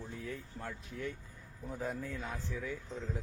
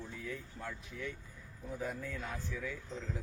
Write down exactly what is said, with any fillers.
ஒளியை மாட்சியை உமது அன்னையின் ஆசிரை அவர்களுக்கு